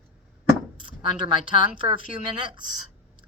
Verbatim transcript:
under my tongue for a few minutes.